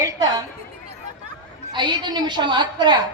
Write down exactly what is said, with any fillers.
ಹೇಳ್ತಾ ಐದು ನಿಮಿಷ ಮಾತ್ರ